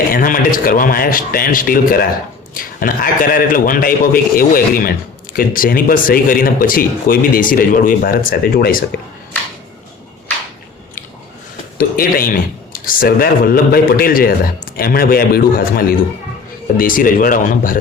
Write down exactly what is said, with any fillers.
એના માટે જ કરવામાં આવ્યા સ્ટેન્ડ સ્ટીલ કરાર. અને આ કરાર એટલે વન ટાઈપ ઓફ એક એવું એગ્રીમેન્ટ કે જેની પર સહી કરીને પછી કોઈ બી દેશી રજવાડું એ ભારત સાથે જોડાઈ શકે. તો એ ટાઈમે સરદાર વલ્લભભાઈ પટેલ જે હતા એમણે ભાઈ આ બીડું હાથમાં લીધું દેશી રજવાડાઓનો ભારત